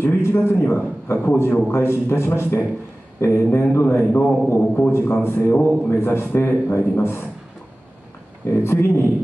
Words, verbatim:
じゅういちがつには工事を開始いたしまして、年度内の工事完成を目指してまいります。次に